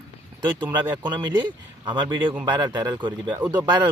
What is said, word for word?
তো তোমরা এক কোণে মিলি আমার ভিডিও ভাইরাল টাইরাল করে দিবে ও তো ভাইরাল